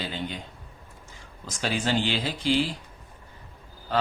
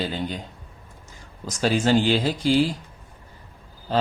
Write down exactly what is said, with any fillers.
ले लेंगे। उसका रीज़न ये है कि